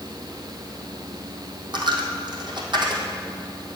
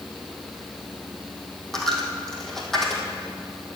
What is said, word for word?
(no speech)